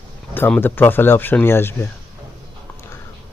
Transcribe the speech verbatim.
তো আমাদের প্রোফাইলে অপশন নিয়ে আসবে।